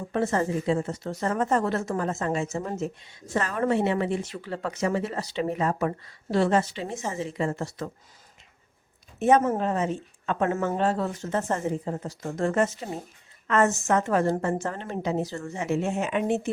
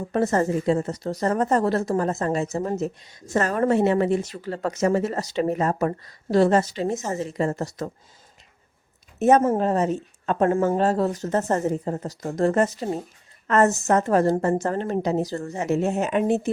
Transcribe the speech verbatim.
पण साजरी करत असतो. सर्वात अगोदर तुम्हाला सांगायचं म्हणजे श्रावण महिन्यामधील शुक्ल पक्षामधील अष्टमीला आपण दुर्गाष्टमी साजरी करत असतो. या मंगळवारी आपण मंगळागौरसुद्धा साजरी करत असतो. दुर्गाष्टमी आज सात वाजून पंचावन्न मिनिटांनी सुरू झालेली आहे आणि ती